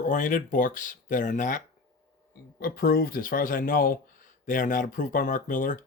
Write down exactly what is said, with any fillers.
oriented books that are not approved. As far as I know, they are not approved by Mark Miller.